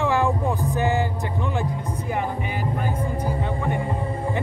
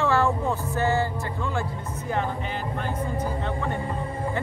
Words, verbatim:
Our boss said technology is here and my son